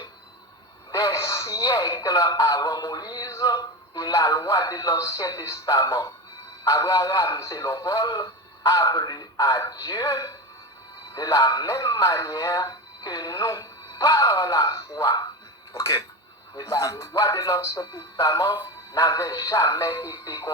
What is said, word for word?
des siècles avant Moïse et la loi de l'Ancien Testament. Abraham, selon Paul, a plu à Dieu de la même manière que nous, par la foi. Okay. Et la loi de l'Ancien Testament n'avait jamais été